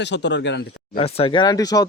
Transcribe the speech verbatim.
সতেরোর গ্যারান্টি। আচ্ছা, গ্যারান্টি সহ